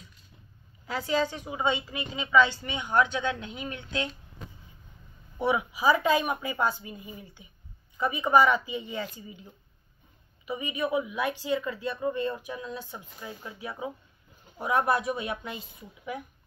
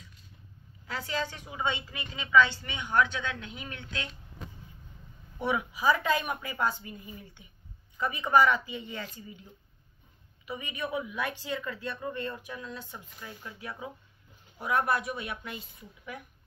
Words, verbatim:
ऐसे ऐसे सूट भाई इतने इतने प्राइस में हर जगह नहीं मिलते और हर टाइम अपने पास भी नहीं मिलते। कभी कभार आती है ये ऐसी वीडियो, तो वीडियो को लाइक शेयर कर दिया करो भाई और चैनल ने सब्सक्राइब कर दिया करो। और अब आ जाओ भाई अपना इस सूट पे।